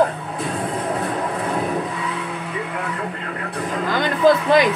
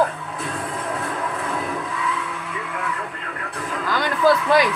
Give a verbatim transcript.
I'm in the first place.